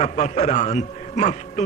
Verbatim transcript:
Passerà, ma tu